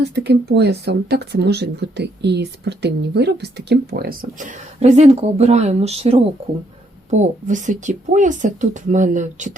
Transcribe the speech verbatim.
з таким поясом. Так, це можуть бути і спортивні вироби з таким поясом. Резинку обираємо широку по висоті пояса. Тут в мене